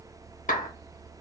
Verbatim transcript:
(no speech)